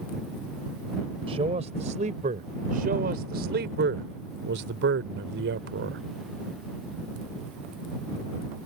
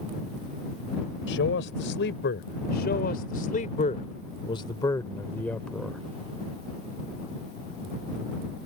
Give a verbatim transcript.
Show us the sleeper, show us the sleeper, was the burden of the uproar.